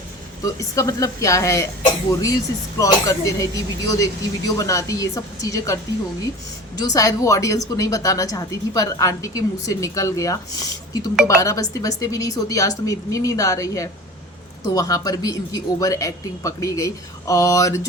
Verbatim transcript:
तो इसका मतलब क्या है, वो रील्स स्क्रॉल करती रहती, वीडियो देखती, वीडियो बनाती, ये सब चीज़ें करती होगी जो शायद वो ऑडियंस को नहीं बताना चाहती थी, पर आंटी के मुंह से निकल गया कि तुम तो बारह बजते बजते भी नहीं सोती, आज तुम्हें इतनी नींद आ रही है। तो वहाँ पर भी इनकी ओवर एक्टिंग पकड़ी गई। और